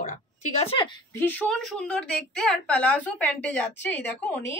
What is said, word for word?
করা, ঠিক আছে? ভীষণ সুন্দর দেখতে, আর প্লাজো প্যান্টে যাচ্ছে। এই দেখো অনেক